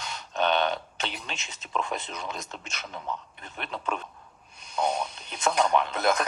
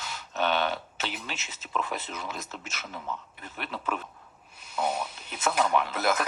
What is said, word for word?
таємничості професії журналіста більше нема. Відповідно, при... От. І це нормально. Бляха.